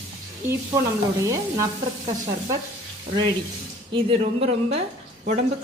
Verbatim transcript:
இப்போ நம்மளுடைய நப்ரத்கா சர்பத் ரெடி. இது ரொம்ப ரொம்ப உடம்புக்கு